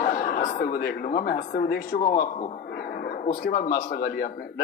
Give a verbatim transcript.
हंसते हुए देख लूंगा, मैं हंसते हुए देख चुका हूँ आपको। उसके बाद मास्टर गाली आपने